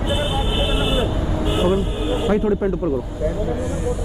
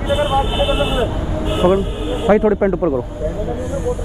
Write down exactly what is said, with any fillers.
भाई थोड़ी पेंट ऊपर करो।